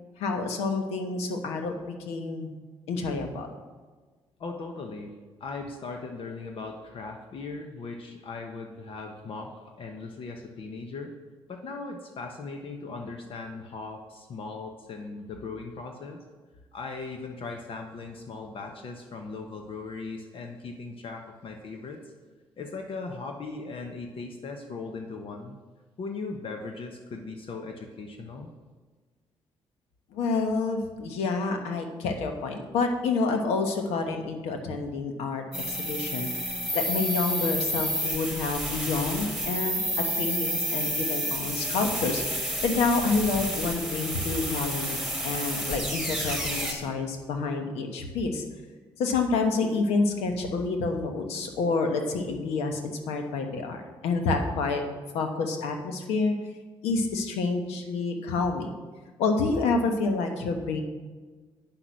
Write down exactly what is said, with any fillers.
how something so adult became enjoyable. Oh, totally. I've started learning about craft beer, which I would have mocked endlessly as a teenager. But now it's fascinating to understand hops, malts, and the brewing process. I even try sampling small batches from local breweries and keeping track of my favorites. It's like a hobby and a taste test rolled into one. Who knew beverages could be so educational? Well, yeah, I get your point. But you know, I've also gotten into attending art exhibition. Like my younger self would have yawned and at paintings and even on sculptures. But now I love wandering through galleries and like interpreting the stories behind each piece. So sometimes I even sketch little notes or let's say ideas inspired by the art. And that quiet, focused atmosphere is strangely calming. Well, do you ever feel like your brain